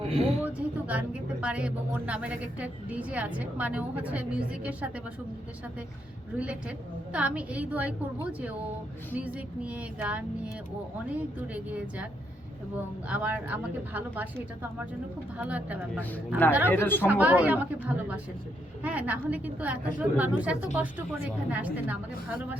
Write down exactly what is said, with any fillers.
ও যেহেতু গান গেতে পারে এবং ওর নামের আগে একটা ডিজে আছে, মানে ও হচ্ছে মিউজিকের সাথে বা সঙ্গীতের সাথে রিলেটেড, তো আমি এই দোয়াই করব যে ও মিউজিক নিয়ে গান নিয়ে ও অনেক দূর এগিয়ে যাক এবং আমার আমাকে ভালোবাসে, এটা তো আমার জন্য খুব ভালো একটা ব্যাপার। আপনারাও কিন্তু সবাই আমাকে ভালোবাসেন, হ্যাঁ, না হলে কিন্তু এতজন মানুষ এত কষ্ট করে এখানে আসতেন না, আমাকে ভালোবাসে।